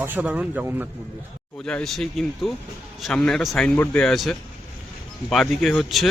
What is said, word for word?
অসাধারণ জগন্নাথ মন্দির। সোজা এসেই কিন্তু সামনে একটা সাইনবোর্ড দেওয়া আছে, বাদিকে হচ্ছে